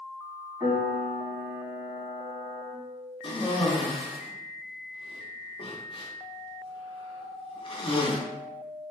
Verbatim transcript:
Mm.